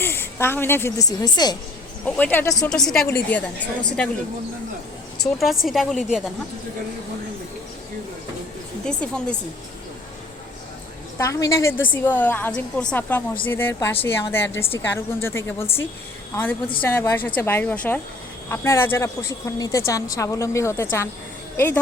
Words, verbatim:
তাহমিনা ফিরদৌসী হয়েছে। ও ওইটা একটা ছোটো সিটাগুলি দিয়ে দেন, ছোটো সিটাগুলি ছোটো সিটাগুলি দিয়ে দেন। হ্যাঁ দিছি, ফোন দিছি। তাহমিনা ফিরদৌসী, আজিমপুর ছাপড়া মসজিদের পাশেই আমাদের অ্যাড্রেসটি, কারুকুঞ্জ থেকে বলছি। আমাদের প্রতিষ্ঠানের বয়স হচ্ছে বাইশ বছর। আপনারা যারা প্রশিক্ষণ নিতে চান, স্বাবলম্বী হতে চান, এই